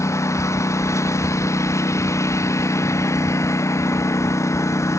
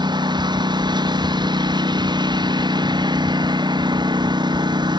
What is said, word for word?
(no speech)